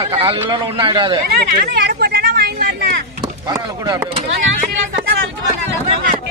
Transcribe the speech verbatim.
காலையில ஒன்னும் ஆயிடாது. பரவாயில்ல கூட அப்படியே